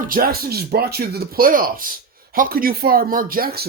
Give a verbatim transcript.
Jackson just brought you to the playoffs. How could you fire Mark Jackson?